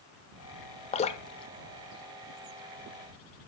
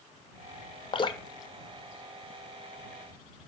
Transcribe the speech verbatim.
(no speech)